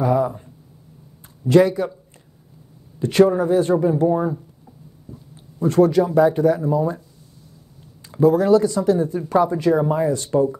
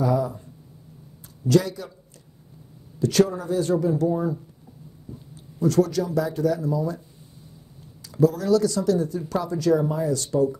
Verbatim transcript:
uh, Jacob, the children of Israel been born, which we'll jump back to that in a moment. But we're going to look at something that the prophet Jeremiah spoke